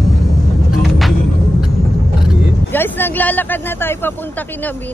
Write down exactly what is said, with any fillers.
Guys, naglalakad na tayo papunta Kinabi.